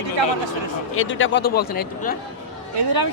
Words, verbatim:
এই দুইটা কত বলছেন? এই দুটা এই দুটা আমি